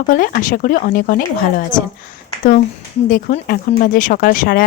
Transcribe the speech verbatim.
সকলে আশা করি অনেক অনেক ভালো আছেন। তো দেখুন এখন বাজে সকাল সাড়ে